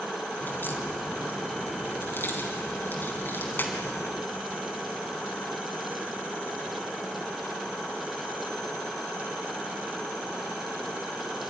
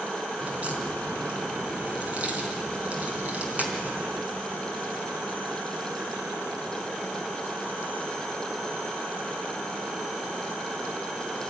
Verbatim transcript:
(no speech)